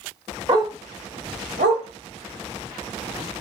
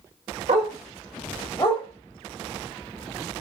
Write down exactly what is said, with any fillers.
(no speech)